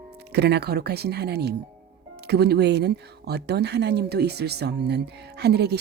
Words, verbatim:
그러나 거룩하신 하나님, 그분 외에는 어떤 하나님도 있을 수 없는 하늘에 계신